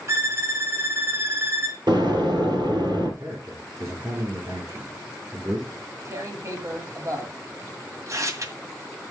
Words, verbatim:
Tearing paper above.